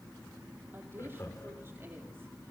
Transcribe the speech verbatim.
A dish full of eggs.